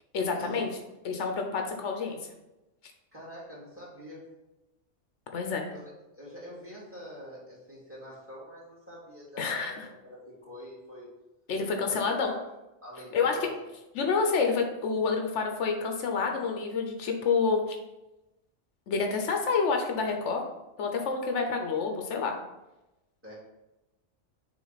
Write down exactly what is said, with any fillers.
Exatamente. Eles estavam preocupados com a audiência. Caraca, eu não sabia. Pois é. Eu, eu, já, eu vi essa, essa encenação, mas não sabia da, que ela ficou e foi Ele foi canceladão. além do Eu acho que, normal. juro pra você, ele foi, o Rodrigo Faro foi cancelado no nível de tipo. Dele até já saiu, acho que da Record. Estão até falando que ele vai pra Globo, sei lá. É.